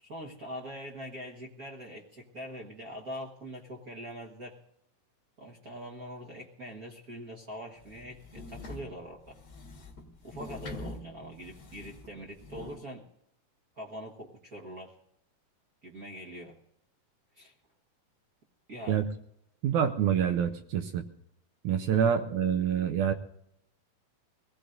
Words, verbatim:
Sonuçta ada yerine gelecekler de edecekler de bir de ada halkını çok ellemezler. Sonuçta adamlar orada ekmeğinde suyunda savaşmıyor, etmiyor, takılıyorlar orada. Ufak adada olacaksın ama gidip Girit'te Mirit'te olursan kafanı uçururlar gibime geliyor. Yani Ya bir aklıma geldi açıkçası. Mesela e, yani